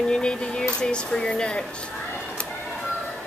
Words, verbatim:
You need to use these for your notes.